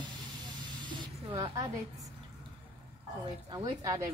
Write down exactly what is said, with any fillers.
So I'll add it to it. I'm going to add everything.